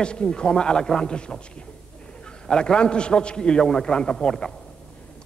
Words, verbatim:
Eskin komme alla granta slotsky. Alla granta slotsky il ja una granta porta.